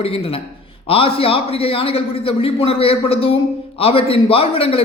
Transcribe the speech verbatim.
ஆசி ஆப்பிரிக்க யானைகள் குறித்த விழிப்புணர்வை ஏற்படுத்தவும் அவற்றின் வாழ்விடங்களை